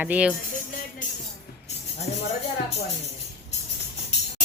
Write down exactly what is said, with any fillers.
દેવ